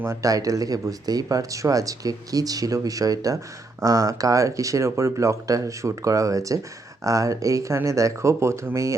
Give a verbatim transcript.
আমার টাইটেল দেখে বুঝতেই পারছো আজকে কি ছিল বিষয়টা, কার কিসের ওপর ব্লগটা শ্যুট করা হয়েছে। আর এইখানে দেখো প্রথমেই